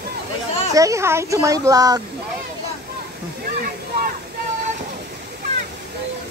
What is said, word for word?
Say hi to my vlog.